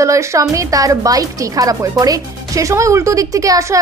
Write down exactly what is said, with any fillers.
বিদ্যালয়ের সামনে তার বাইকটি খারাপ হয়ে পড়ে। সে সময় উল্টো দিক থেকে আসা